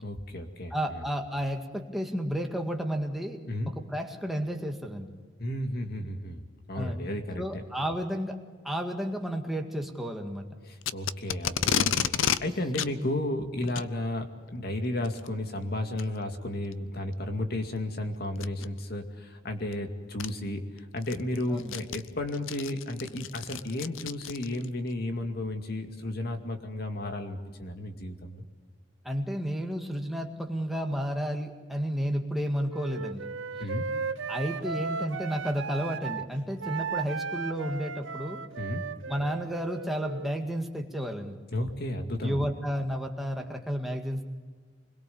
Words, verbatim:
Okay. Okay. ఆ హ్మ్. ఆ ఆ ఎక్స్‌పెక్టేషన్ బ్రేక్ అవ్వటం అనేది హ్మ్. ఒక ప్రేక్షకుడు ఎంజాయ్ చేస్తాడండి. హుహుహుహుహు. ఆ! అవునండి. అది సో, కరెక్టే. ఆ విధంగా ఆ విధంగా మనం క్రియేట్ చేసుకోవాలనమాట. ఓకే. అద్భుతమండి. అయితే అండి మీకు ఇలాగా డైరీ రాసుకొని, సంభాషణలు రాసుకొని, దాని పర్ముటేషన్స్ అండ్ కాంబినేషన్స్ అంటే చూసి, అంటే మీరు ఎ అవునండి. ఎప్పటినుంచి అంటే ఇ అసలు ఏం చూసి, ఏం విని, ఏం అనుభవించి సృజనాత్మకంగా మారాలనిపించిందండి మీకు జీవితంలో? అంటే నేను సృజనాత్మకంగా మారాలి అని నేనెప్పుడు ఏమనుకోలేదండి. హ్మ్. అయితే ఏంటంటే నాకదొక అలవాటండి. అంటే చిన్నప్పుడు హై స్కూల్‌లో ఉండేటప్పుడు హ్మ్. మా నాన్నగారు చాలా మ్యాగజైన్స్ తెచ్చేవాళ్ళండి. ఓకే. అద్భుతమండి. యువత, నవత రకరకాల మ్యాగజైన్స్